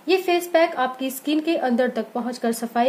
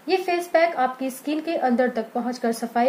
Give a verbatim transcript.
ये face pack आपकी skin के अंदर तक पहुंचकर सफाई